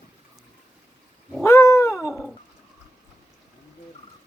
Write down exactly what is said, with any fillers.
(no speech)